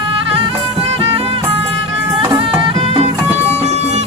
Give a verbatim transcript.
(no speech)